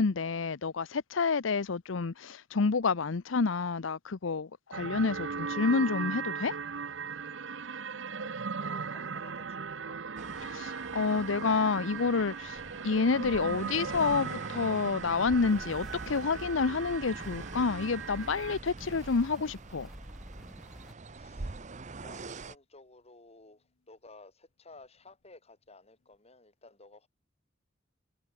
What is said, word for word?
근데 너가 세차에 대해서 좀 정보가 많잖아. 나 그거 관련해서 좀 질문 좀 해도 돼? 어, 내가 이거를 얘네들이 어디서부터 나왔는지 어떻게 확인을 하는 게 좋을까? 이게 난 빨리 퇴치를 좀 하고 싶어. 우선적으로 너가 세차 샵에 가지 않을 거면 일단 너가